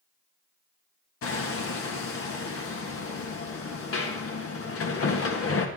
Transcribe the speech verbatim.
(no speech)